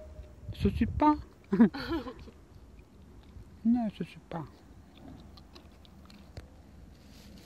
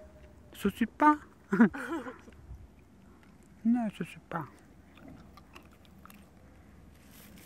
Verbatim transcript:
Je ne suis pas. Non, je ne suis pas.